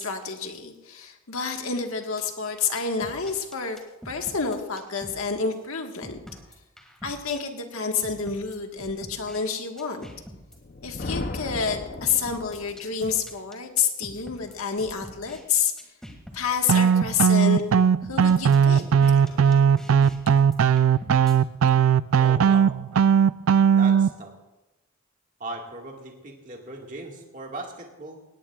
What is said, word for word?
strategy. But individual sports are nice for personal focus and improvement. I think it depends on the mood and the challenge you want. If you could assemble your dream sports team with any athletes, past or present, who would you pick? Oh wow, that's tough. I'd probably pick LeBron James for basketball.